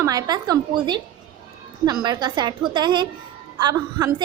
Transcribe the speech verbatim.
हमारे पास composite number का set होता है। अब हमसे